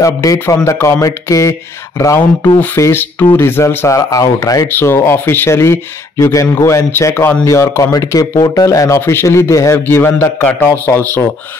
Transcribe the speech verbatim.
update from the Comet K round two phase two results are out, right? So officially you can go and check on your Comet K portal, and officially they have given the cutoffs also.